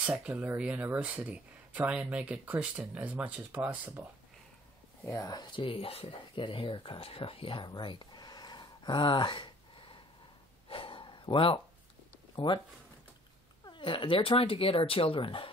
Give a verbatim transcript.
secular university. Try and make it Christian as much as possible. Yeah, gee, get a haircut. Yeah, right. Uh, well, what... Uh, they're trying to get our children